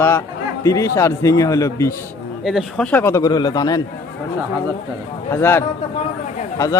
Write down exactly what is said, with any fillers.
তিরিশ আর ঝিঙে হলো বিশ। এই যে শশা কত করে হলো জানেন? হাজার টাকা। হাজার হাজার